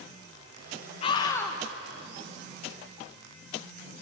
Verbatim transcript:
(no speech)